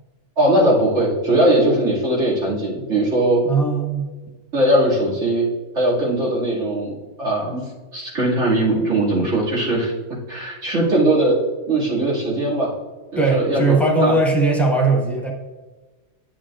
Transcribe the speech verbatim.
哦，那倒不会，主要也就是你说的这些场景，比如说啊，现在要用手机，还有更多的那种啊、screen time，英文中文怎么说？就是就是更多的用手机的时间吧，就是对，要就是花更多的时间想玩手机的。